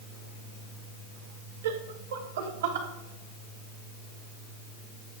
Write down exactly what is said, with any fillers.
(no speech)